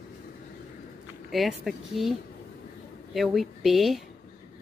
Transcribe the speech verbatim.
Esta aqui é o ipê.